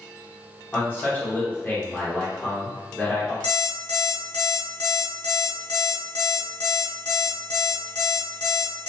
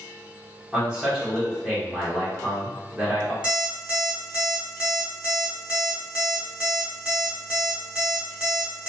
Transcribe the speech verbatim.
On such a little thing my life hung, that I ought